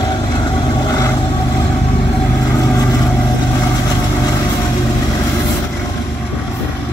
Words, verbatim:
(no speech)